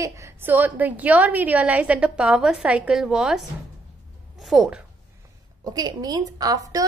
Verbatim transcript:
So the year we realized that the power cycle was four. Okay, means after